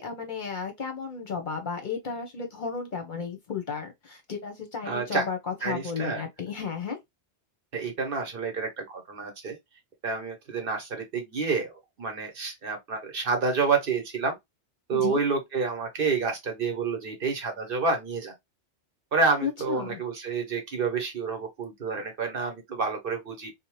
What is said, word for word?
আ মানে আ কেমন জবা বা এটার আসলে ধরন কেমন এই ফুলটার? যেটা হচ্ছে আ চাইনিজ চা জবার কথা চাইনিজটা? বললেন আরকি। হ্যাঁ, হ্যাঁ। এটা না আসলে এটার একটা ঘটনা আছে। এটা আমি হচ্ছে যে নার্সারিতে গিয়ে মানে সা আপনার সাদা জবা চেয়েছিলাম। তো জি। ওই লোকে আমাকে এই গাছটা দিয়ে বলল যে, "এটাই সাদা জবা, নিয়ে যান।" পরে আমি তো আচ্ছা। ওনাকে বলছি যে, "কিভাবে সিওর হবো ফুল তো ধরে নাই?" কয়, "না, আমি তো ভালো করে বুঝি।"